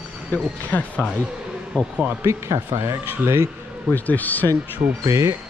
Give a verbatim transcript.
little cafe, or quite a big cafe actually, was this central bit.